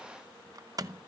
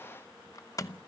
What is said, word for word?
(no speech)